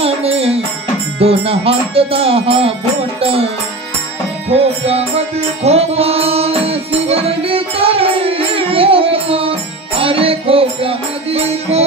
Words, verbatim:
दोन हात दहा बोट खोप्यामध्ये खोपा शिवरणी तळी खोपा अरे खोप्यामध्ये